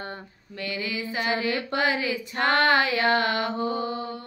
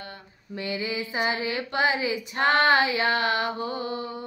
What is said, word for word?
मेरे सर पर छाया हो।